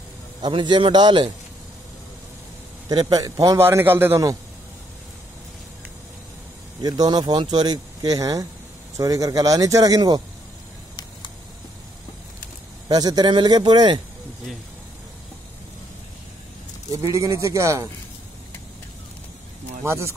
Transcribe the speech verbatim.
अपनी जेब में डाल। तेरे फोन बाहर निकाल दे दोनों। ये दोनों फोन चोरी के हैं, चोरी करके लाया। नीचे रख इनको। पैसे तेरे मिल गए पूरे जी। ये बीड़ी के नीचे क्या है? माचिस।